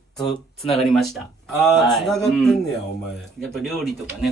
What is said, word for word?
とつながりました。ああ、つながってんねや、お前。やっぱ料理とかね